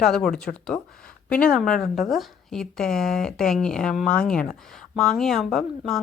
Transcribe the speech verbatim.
എന്നിട്ട് അത് പൊടിച്ചെടുത്തു. പിന്നെ നമ്മളിടേണ്ടത് ഈ തേ തേങ്ങ മാങ്ങയാണ്. മാങ്ങയാകുമ്പം മാങ്ങ